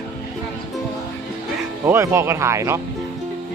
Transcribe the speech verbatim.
โอ้ยพ่อก็ถ่ายเนาะ